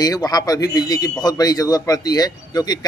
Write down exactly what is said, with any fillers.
वहाँ पर भी बिजली की बहुत बड़ी ज़रूरत पड़ती है, क्योंकि